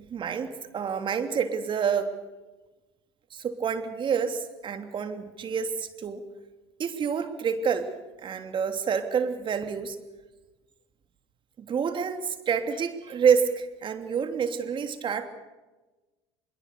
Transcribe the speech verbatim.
Minds, uh, mindset is a so contagious and contagious too. If your critical and uh, circle values growth and strategic risk, and you naturally start